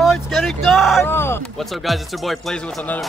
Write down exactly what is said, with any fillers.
Oh, it's getting dark! What's up, guys? It's your boy Plays with another